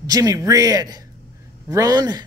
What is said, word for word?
Jimmy Red, run.